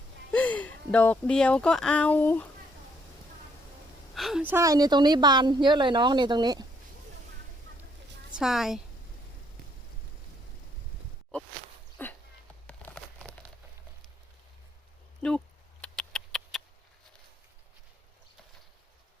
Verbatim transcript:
ดอกเดียวก็เอาใช่ในตรงนี้บานเยอะเลยน้องในตรงนี้ใช่ดู